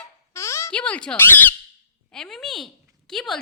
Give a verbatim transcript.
কি বলছো? এ মিমি কি বল